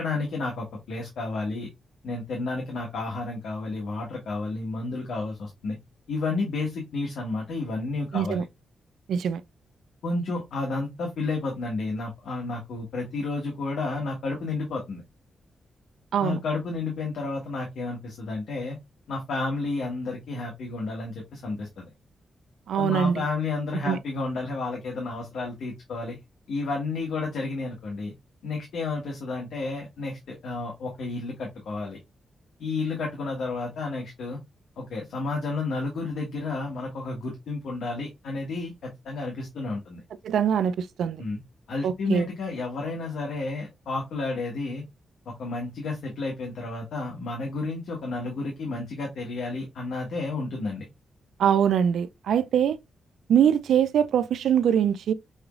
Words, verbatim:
ఉండడానికి నాకొక ప్లేస్ కావాలి. నేను తినడానికి నాకు ఆహారం కావాలి, వాటర్ కావాలి, మందులు కావాల్సొస్తుంది. ఇవన్నీ బేసిక్ నీడ్స్ అనమాట. ఇవన్నీ నిజమే. కావాలి. నిజమే. కొంచెం అదంతా ఫిల్ అయిపోతుందండి. నా ఆహ్, నాకు ప్రతిరోజు కూడా నా కడుపు నిండిపోతుంది. నా అవును. కడుపు నిండిపోయిన తర్వాత నాకేమనిపిస్తదంటే, నా ఫ్యామిలీ అందరికీ హ్యాపీగా ఉండాలని చెప్పేసి అనిపిస్తది. సో, నా అవునండి. ఫ్యామిలీ అందరూ నిజమే. హ్యాపీగా ఉండాలి. వాళ్ళకేదైనా అవసరాలు తీర్చుకోవాలి. ఇవన్నీ గూడా జరిగినియనుకోండి. నెక్స్ట్ ఏమనిపిస్తదంటే, నెక్స్ట్ ఆహ్, ఒక ఇల్లు కట్టుకోవాలి. ఈ ఇల్లు కట్టుకున్న తర్వాత నెక్స్ట్ ఓకే. సమాజంలో నలుగురి దగ్గర మనకొక గుర్తింపుండాలి అనేది ఖచ్చితంగా అనిపిస్తూనే ఉంటుంది. ఖచ్చితంగా అనిపిస్తుంది. హ్మ్. ఓకే. అల్టిమేట్‌గా ఎవరైనా సరే పాకులాడేది ఒక మంచిగా సెటిల్ అయిపోయిన తర్వాత మన గురించి ఒక నలుగురికి మంచిగా తెలియాలి అన్నదే ఉంటుందండి. అవునండి. అయితే మీరు చేసే ప్రొఫెషన్ గురించి